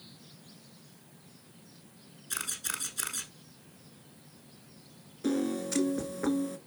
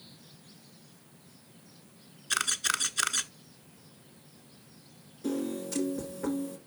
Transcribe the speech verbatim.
(no speech)